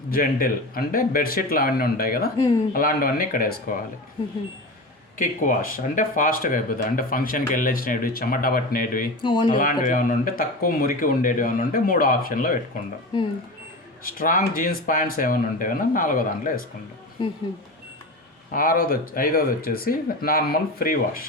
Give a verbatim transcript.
Gentle అంటే బెడ్షీట్లు అవన్నీ ఉంటాయి కదా, అలాంటివన్నీ ఇక్కడ వేసుకోవాలి. క్విక్ వాష్ అంటే ఫాస్ట్గా అయిపోతుంది, అంటే ఫంక్షన్కి వెళ్ళేసినవి, చెమట పట్టినవి అలాంటివి ఏమైనా ఉంటే, తక్కువ మురికి ఉండేవి ఏమైనా ఉంటే మూడో ఆప్షన్లో పెట్టుకుంటాం. స్ట్రాంగ్ జీన్స్ ప్యాంట్స్ ఏమైనా ఉంటే కన్నా నాలుగో దాంట్లో వేసుకుంటాం. ఆరోది ఐదోది వచ్చేసి నార్మల్ ఫ్రీ వాష్.